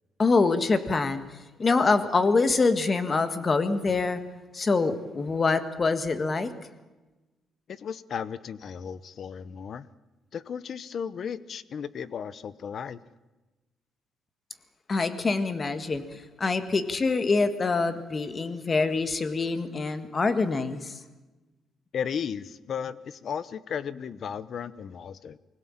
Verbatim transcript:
Oh, Japan. You know, I've always a dream of going there. So, what was it like? It was everything I hoped for and more. The culture is so rich and the people are so polite. I can imagine. I picture it uh, being very serene and organized. It is, but it's also incredibly vibrant and modern.